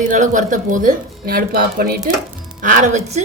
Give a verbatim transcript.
இந்த அளவுக்கு வறுத்த போது அடுப்பு ஆஃப் பண்ணிவிட்டு ஆற வச்சு